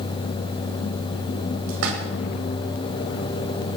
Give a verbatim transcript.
(no speech)